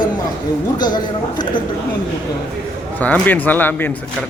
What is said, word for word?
ஊருக்கா கல்யாணம் ஆம்பியன்ஸ் நல்ல ஆம்பியன்ஸ் கரெக்ட்.